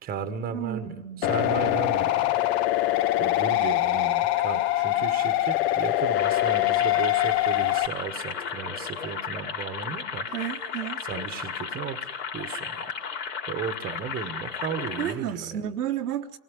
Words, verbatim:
Kârından vermiyor. Sermaye vermiyor. Dur diyor. Çünkü şirket yakın aslında bizde borsa polisi al sat falan hisse fiyatına bağlanıyor da sen bir şirketin ortak yapıyorsun. Ve ortağına bölümde kalıyor. Evet, aslında böyle baktığında